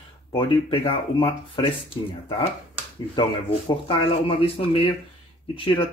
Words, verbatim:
Pode pegar uma fresquinha, tá? Então eu vou cortar ela uma vez no meio e tira